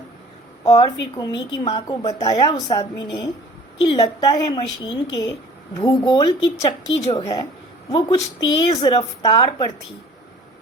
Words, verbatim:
और फिर कुम्मी की माँ को बताया उस आदमी ने कि लगता है मशीन के भूगोल की चक्की जो है वो कुछ तेज़ रफ्तार पर थी।